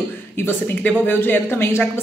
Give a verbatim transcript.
e você tem que devolver o dinheiro também, já que você